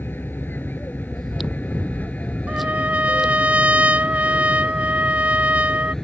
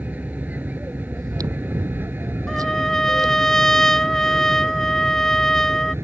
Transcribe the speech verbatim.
(no speech)